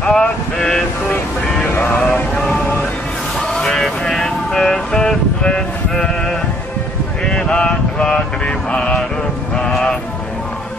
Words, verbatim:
A te suspiramos, gementes estrende, in ac lacrimarum